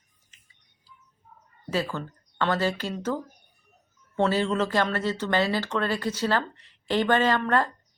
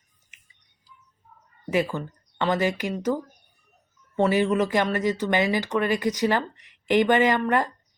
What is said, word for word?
দেখুন আমাদের কিন্তু পনিরগুলোকে আমরা যেহেতু ম্যারিনেট করে রেখেছিলাম, এইবারে আমরা